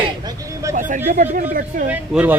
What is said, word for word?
ఊరు